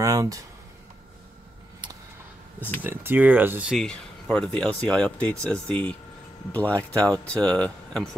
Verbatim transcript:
Around. This is the interior. As you see, part of the L C I updates as the blacked out uh, M four